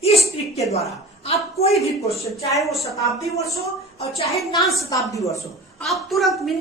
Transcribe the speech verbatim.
इस ट्रिक के द्वारा आप कोई भी क्वेश्चन, चाहे वो शताब्दी वर्ष हो और चाहे नान शताब्दी वर्ष हो, आप तुरंत